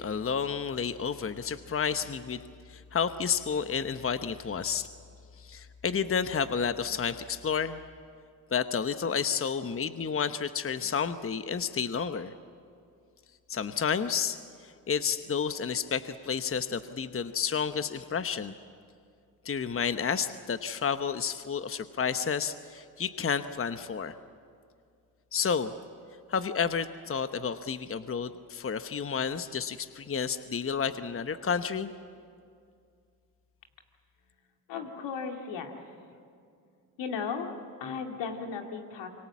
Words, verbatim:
a long layover that surprised me with how peaceful and inviting it was. I didn't have a lot of time to explore, but the little I saw made me want to return someday and stay longer. Sometimes, it's those unexpected places that leave the strongest impression. They remind us that travel is full of surprises you can't plan for. So, have you ever thought about living abroad for a few months just to experience daily life in another country? Of course, yes. You know, I've definitely thought